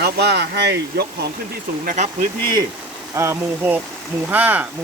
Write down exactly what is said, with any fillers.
ครับว่าให้ยกของขึ้นที่สูงนะครับพื้นที่หมู่หกหมู่ห้า